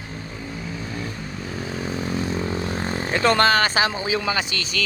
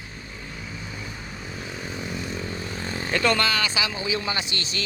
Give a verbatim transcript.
Ito mga kasama ko yung mga sisi.